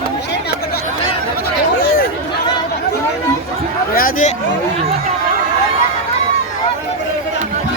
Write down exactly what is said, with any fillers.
Kuya Adi.